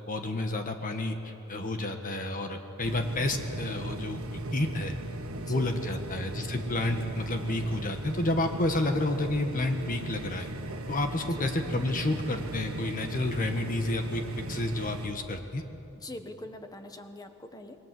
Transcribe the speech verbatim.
पौधों में ज़्यादा पानी अ, हो जाता है और कई बार पेस्ट अ, वो जो कीट है, वो जी, लग जाता है, जिससे प्लांट मतलब वीक हो जाते हैं। तो जब आपको ऐसा लग रहा होता है कि ये प्लांट वीक लग रहा है, तो आप उसको कैसे ट्रबल शूट करते हैं? कोई नेचुरल रेमेडीज़ या क्विक फिक्सेस जो आप यूज़ करती हैं? जी, बिल्कुल मैं बताना चाहूँगी आपको पहले।